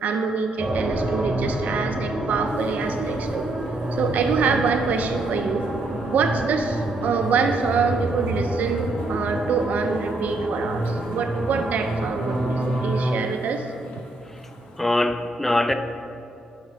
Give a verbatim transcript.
harmony can tell a story just as like powerfully as lyrics do. So I do have one question for you. What's this uh, one song you could listen uh, to on repeat for hours? What what that song would be? So please share with us. Uh, no, that